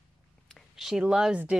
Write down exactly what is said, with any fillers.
She loves doing